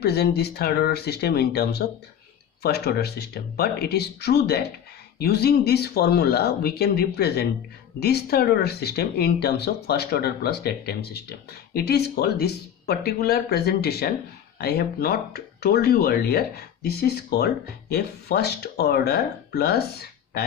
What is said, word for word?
present this third order system in terms of first order system, but it is true that using this formula we can represent this third order system in terms of first order plus dead time system. It is called, this particular presentation I have not told you earlier, this is called a first order plus